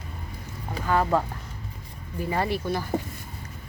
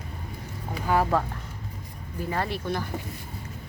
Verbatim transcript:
Ang haba. Binali ko na.